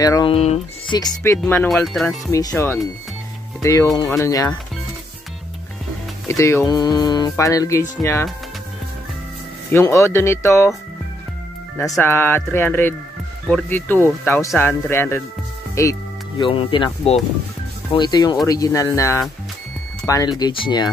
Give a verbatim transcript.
Merong six speed manual transmission. Ito yung ano niya. Ito yung panel gauge niya. Yung odo nito nasa three hundred forty-two thousand three hundred eight yung tinakbo. Kung ito yung original na panel gauge niya.